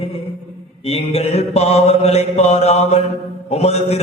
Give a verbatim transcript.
எங்கள் பாவங்களை பாராமல் உமது